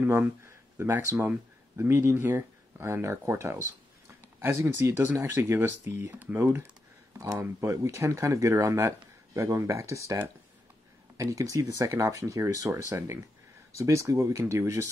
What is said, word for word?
minimum, the maximum, the median here, and our quartiles. As you can see, it doesn't actually give us the mode, um, but we can kind of get around that by going back to stat, and you can see the second option here is sort ascending. So basically what we can do is just